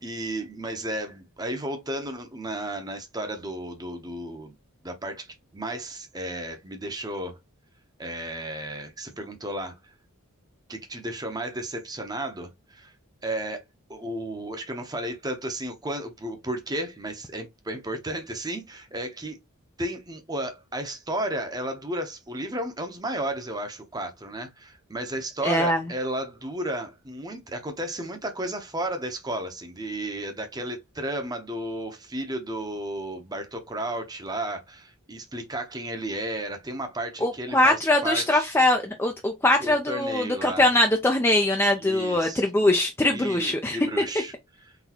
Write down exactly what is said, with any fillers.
E, mas é, aí voltando na, na história do, do, do- da parte que mais é, me deixou, é, que você perguntou lá, o que que te deixou mais decepcionado? É, o, acho que eu não falei tanto assim o, quan- o porquê, mas é, é importante assim, é que tem um- a, a história, ela dura, o livro é um, é um dos maiores, eu acho, o quatro, né? Mas a história, É, ela dura muito, acontece muita coisa fora da escola, assim, de, daquele trama do filho do Bartol Crouch lá, e explicar quem ele era, tem uma parte o que ele faz quatro é dos parte troféus. O, o quatro do é do, do torneio lá. campeonato, do torneio, né? Do Isso. Tribruxo. Tribruxo. E Tribruxo.